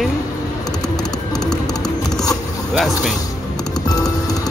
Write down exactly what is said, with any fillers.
Last paint.